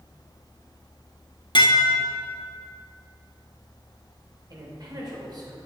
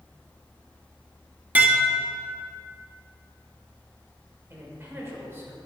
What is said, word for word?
an impenetrable